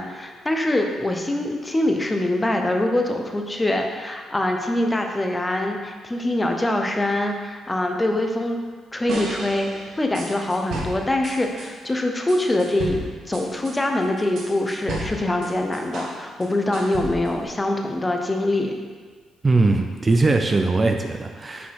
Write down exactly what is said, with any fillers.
但是我心心里是明白的，如果走出去，啊、呃，亲近大自然，听听鸟叫声，啊、呃，被微风吹一吹，会感觉好很多。但是就是出去的这一走出家门的这一步是是非常艰难的。我不知道你有没有相同的经历。嗯，的确是的，我也觉得。